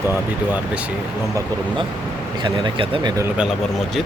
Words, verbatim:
তো ভিডিও আর বেশি লম্বা করুন না, এখানে রেখে দেন। এটা হলো বেলাবর মসজিদ।